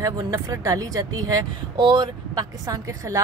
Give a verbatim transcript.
है वो नफरत डाली जाती है और पाकिस्तान के खिलाफ